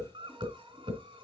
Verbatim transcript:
(no speech)